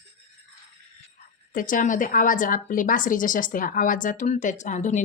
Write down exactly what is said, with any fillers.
त्याच्यामध्ये आवाज आपले बासरी जशी असते आवाजातून त्याच्या ध्वनी